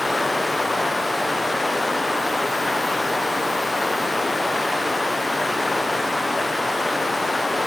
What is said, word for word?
(no speech)